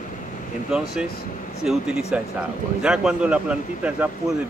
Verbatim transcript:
entonces se utiliza esa agua. Ya cuando la plantita ya puede